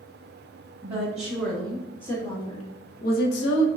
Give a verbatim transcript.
But surely, said Lambert, was it so